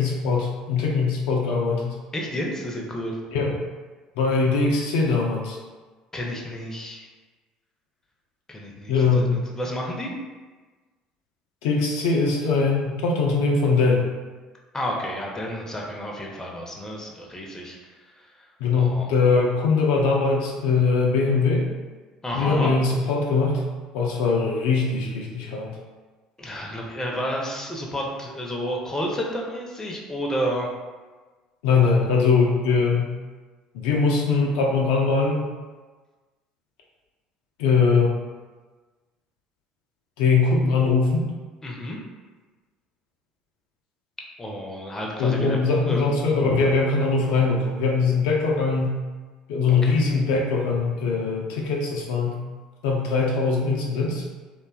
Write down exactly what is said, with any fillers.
Spot, ein Technik-Spot gearbeitet. Echt jetzt? Das ist ja cool. Ja, bei D X C damals. Kenn ich nicht. Kenn ich nicht. Ja, Was machen die? D X C ist ein Tochterunternehmen von Dell. Ah, okay, ja, dann sagt mir auf jeden Fall was, ne? Ist riesig. Genau, Oh. der Kunde war damals äh, B M W. Die haben den Aha. Support gemacht. Oh, es war richtig, richtig hart. Ja, glaub, äh, war das Support äh, so Callcenter-mäßig oder? Nein, nein, also wir, wir mussten ab und an mal äh, den Kunden anrufen, Mhm. Und halt quasi um, wieder. um Sachen Ähm, rauszuhören, aber wir, wir haben keinen Anruf reinbekommen. Wir hatten diesen Backlog an, wir hatten so einen okay. riesigen Backlog an äh, Tickets, das waren knapp dreitausend Incidents.